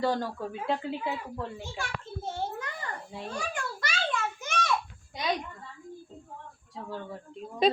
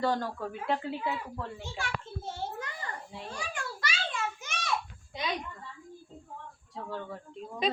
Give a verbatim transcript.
दोनों को भी टकली का को बोलने का नहीं है झगड़वट्टी।